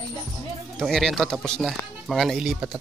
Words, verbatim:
Itong area to tapos na, mga nailipat na